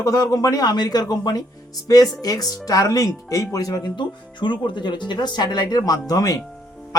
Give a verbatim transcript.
কোথাকার কোম্পানি? আমেরিকার company space x Starlink এই পরিষেবা কিন্তু শুরু করতে চলেছে, যেটা স্যাটেলাইটের মাধ্যমে।